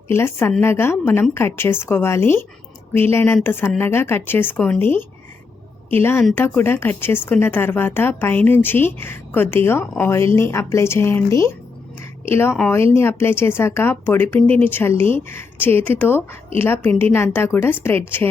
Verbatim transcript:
ఇలా సన్నగా మనం కట్ చేసుకోవాలి. వీలైనంత సన్నగా కట్ చేసుకోండి. ఇలా అంతా కూడా కట్ చేసుకున్న తర్వాత పైనుంచి కొద్దిగా ఆయిల్ని అప్లై చేయండి. ఇలా ఆయిల్ని అప్లై చేశాక పొడి పిండిని చల్లి చేతితో ఇలా పిండిని అంతా కూడా స్ప్రెడ్ చేయండి.